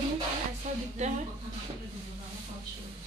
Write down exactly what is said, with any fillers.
ऐसा दिखता है।